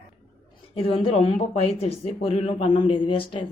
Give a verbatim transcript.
இது வந்து ரொம்ப பயிற்சிடுச்சு, பொரியலும் பண்ண முடியாது, வேஸ்ட்டாக